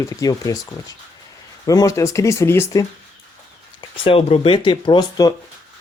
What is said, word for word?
такий оприскувач. Ви можете скрізь влізти, все обробити, просто